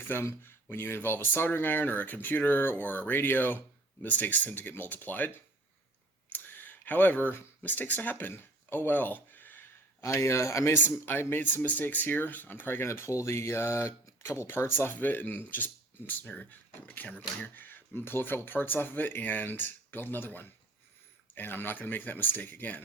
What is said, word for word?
them. When you involve a soldering iron or a computer or a radio, mistakes tend to get multiplied. However, mistakes happen. Oh well. I uh, I made some I made some mistakes here. I'm probably gonna pull the uh, couple parts off of it and just here, get my camera going here. I'm gonna pull a couple parts off of it and build another one. And I'm not gonna make that mistake again.